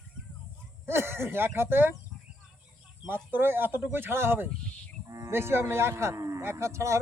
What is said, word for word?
এক হাতে মাত্র এতটুকুই ছাড়া হবে, বেশি হবে না। এক হাত এক হাত ছাড়া হবে।